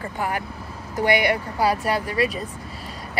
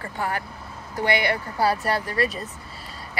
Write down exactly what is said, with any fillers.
Ocropod, the way ocropods have the ridges.